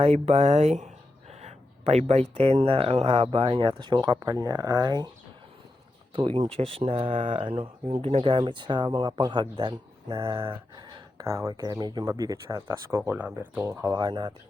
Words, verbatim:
Bye bye. five by ten na ang haba niya. Tapos yung kapal niya ay two inches na ano, yung ginagamit sa mga panghagdan na kahoy. Kaya medyo mabigat siya. Tapos kukulamber itong hawakan natin.